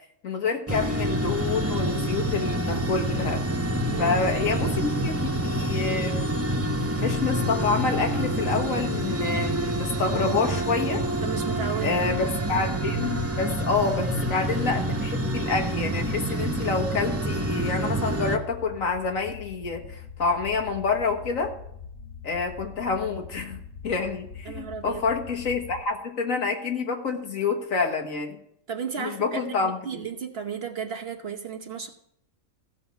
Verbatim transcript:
من غير كم الدهون والزيوت اللي بناكلها. فهي بصي ممكن تبقي مش مستطعمة الأكل في الأول، م- مستغرباه شوية. ده مش متعودة. آه بس بعدين بس اه بس بعدين لا بتحبي الأكل، يعني تحسي ان انت لو كلتي، يعني انا مثلا جربت اكل مع زمايلي طعمية من بره وكده، آه كنت هموت يعني. يا نهار ابيض. فرق شاسع، حسيت ان انا اكني باكل زيوت فعلا يعني، طب انتي مش عارفة بجد باكل ان طعم انتي اللي جديد. انتي بتعمليه ده بجد حاجة كويسة ان انتي ماشية.